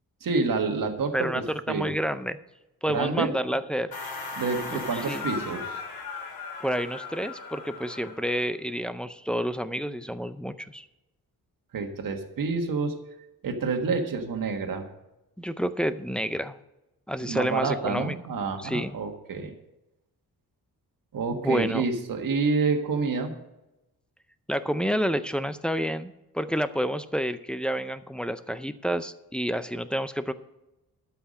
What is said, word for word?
Sí, la, la pero torta, una pues, torta muy eh, grande. Podemos grande, mandarla a hacer. ¿de, de cuántos Sí, pisos? por ahí unos tres, porque pues siempre iríamos todos los amigos y somos muchos. Ok, tres pisos, eh, tres leches o negra. Yo creo que negra, así Más sale más barata, ¿no? económico. Ajá, Sí, ok. Ok, bueno, listo. ¿Y de comida? la comida de la lechona está bien, porque la podemos pedir que ya vengan como las cajitas y así no tenemos que preocuparnos